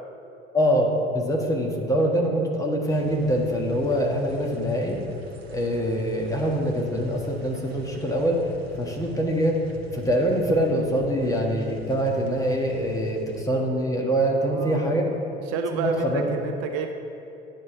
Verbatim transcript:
آه، بالذات في ال في الدورة دي أنا كنت متألق فيها جدًا، فاللي هو إحنا جينا في النهائي آآ، إحنا كنا كسبانين أصلًا اتنين صفر في الشوط الأول، فالشوط التاني جه فتقريبًا الفرقة اللي قصادي يعني اتبعت إنها إيه، آآ، تكسرني اللي هو يعني تعمل فيّا حاجة، شالوا بقى منّك إن تخرّجني. أنت جايب